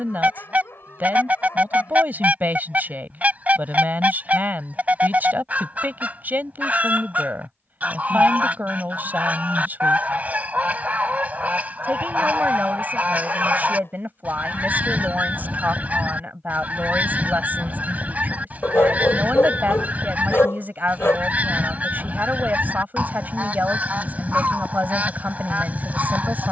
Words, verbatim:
the nut, then not a boy's impatient shake, but a man's hand reached up to pick it gently from the burr, and find the kernel sound and sweet. Taking no more notice of her than if she had been a fly, Mister Lawrence talked on about Laurie's lessons and features. Knowing that Beth could get much music out of the old piano, that she had a way of softly touching the yellow keys and making a pleasant accompaniment to the simple song